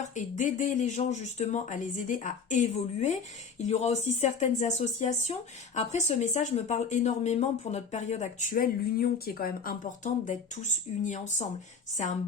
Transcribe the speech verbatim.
et d'aider les gens justement à les aider à évoluer. Il y aura aussi certaines associations. Après, ce message me parle énormément pour notre période actuelle, l'union qui est quand même importante, d'être tous unis ensemble. C'est un